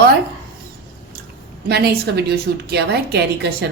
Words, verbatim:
और मैंने इसका वीडियो शूट किया हुआ है कैरी का